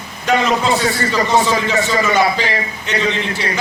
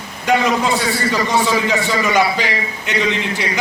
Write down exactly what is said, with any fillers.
dans le processus de consolidation de la paix et de l'unité.